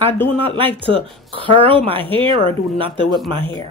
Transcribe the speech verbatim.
I do not like to curl my hair or do nothing with my hair.